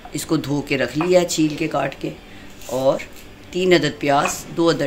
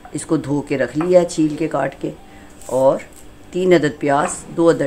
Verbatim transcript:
इसको धो के रख लिया, छील के काट के, और तीन अदद प्याज, दो अदद